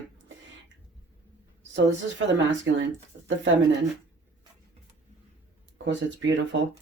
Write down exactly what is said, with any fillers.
So this is for the masculine, the feminine. Of course, it's beautiful.